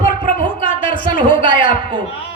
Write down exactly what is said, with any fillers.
पर प्रभु का दर्शन होगा आपको।